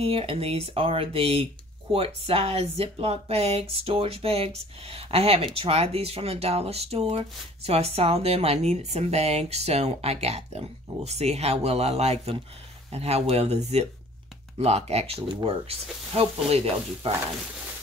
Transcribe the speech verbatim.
here, and these are the quart size Ziploc bags, storage bags. I haven't tried these from the dollar store, so I saw them. I needed some bags, so I got them. We'll see how well I like them and how well the Ziploc actually works. Hopefully they'll do fine.